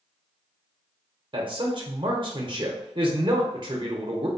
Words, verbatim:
that such marksmanship is not attributable to